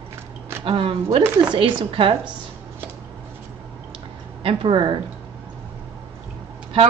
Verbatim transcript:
Um, what is this Ace of Cups? Emperor. Power